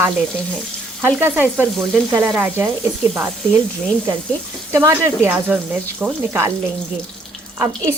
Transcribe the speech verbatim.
डाल लेते हैं। हल्का सा इस पर गोल्डन कलर आ जाए, इसके बाद तेल ड्रेन करके टमाटर, प्याज और मिर्च को निकाल लेंगे। अब इस